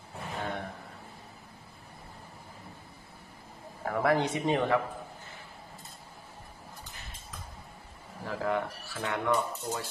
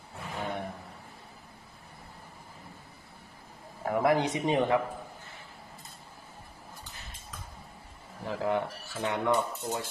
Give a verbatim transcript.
ประมาณยี่สิบนิ้วครับแล้วก็ขนาดนอกตัว